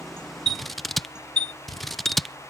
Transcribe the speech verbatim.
(no speech)